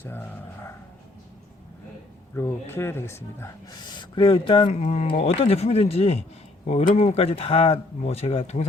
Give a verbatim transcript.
자, 이렇게 되겠습니다. 그래요. 일단 음, 뭐 어떤 제품이든지 뭐 이런 부분까지 다 뭐 제가 동영상